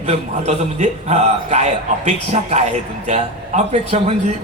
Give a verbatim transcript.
महत्वाचं म्हणजे काय अपेक्षा काय आहे तुमच्या? अपेक्षा म्हणजे